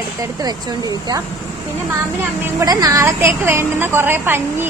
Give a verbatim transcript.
എടുത്തെടുത്ത് വെച്ചോണ്ടിരിക്കാം. പിന്നെ മാമിനും അമ്മയും കൂടെ നാളത്തേക്ക് വേണ്ടുന്ന കുറെ പഞ്ഞി